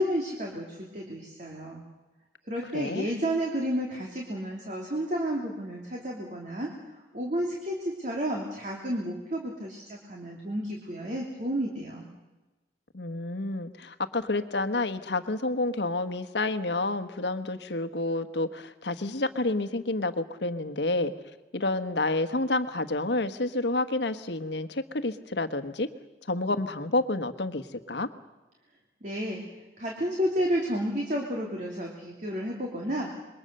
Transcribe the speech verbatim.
시각을 줄 때도 있어요. 그럴 때 그래? 예전의 그림을 다시 보면서 성장한 부분을 찾아보거나 오 분 스케치처럼 작은 목표부터 시작하면 동기부여에 도움이 돼요. 음, 아까 그랬잖아. 이 작은 성공 경험이 쌓이면 부담도 줄고 또 다시 시작할 힘이 생긴다고 그랬는데, 이런 나의 성장 과정을 스스로 확인할 수 있는 체크리스트라든지 점검 방법은 어떤 게 있을까? 네, 같은 소재를 정기적으로 그려서 비교를 해보거나